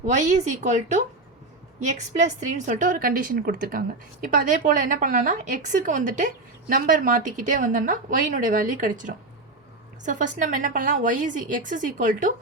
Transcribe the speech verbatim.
y is equal to x plus த்ரீன்னு சொல்லிட்டு ஒரு கண்டிஷன் கொடுத்துருக்காங்க. இப்போ அதே போல் என்ன பண்ணலான்னா எக்ஸுக்கு வந்துட்டு நம்பர் மாற்றிக்கிட்டே வந்தோம்னா ஒயினுடைய வேல்யூ கிடச்சிரும். ஸோ ஃபஸ்ட் நம்ம என்ன பண்ணலாம், y is x is equal to